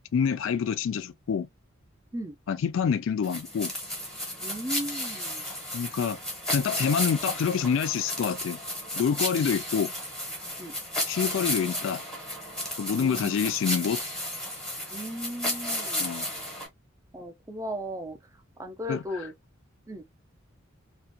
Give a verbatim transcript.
동네 바이브도 진짜 좋고 음. 힙한 느낌도 많고 음. 그러니까 그냥 딱 대만은 딱 그렇게 정리할 수 있을 것 같아. 놀거리도 있고 음. 쉴거리도 있다. 모든 걸 다 즐길 수 있는 곳. 음. 어. 어 고마워. 안 그래도 응.